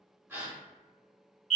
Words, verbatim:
(no speech)